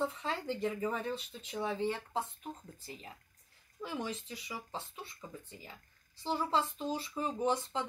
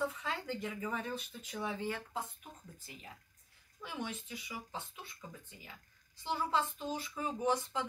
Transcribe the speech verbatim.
Хайдеггер говорил, что человек – пастух бытия. Ну и мой стишок – пастушка бытия. Служу пастушкою Господа.